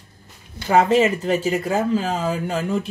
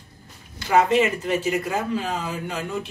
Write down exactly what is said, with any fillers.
ரவை எடுத்து வச்சிருக்கிறேன் நூற்றி